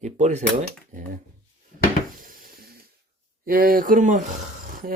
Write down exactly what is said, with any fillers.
이 버리세요. 예. 예, 그러면